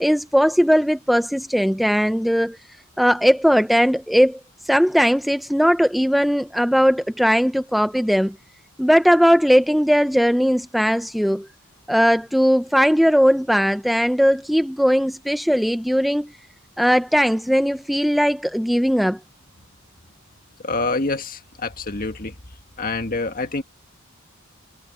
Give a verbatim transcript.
is possible with persistent and uh, uh, effort, and if sometimes it's not even about trying to copy them but about letting their journey inspires you uh, to find your own path and uh, keep going, especially during uh, times when you feel like giving up. Uh, yes, absolutely. And uh, I think